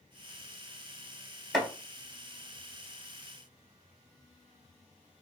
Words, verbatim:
(no speech)